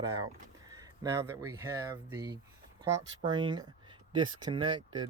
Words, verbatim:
out. Now that we have the clock spring disconnected,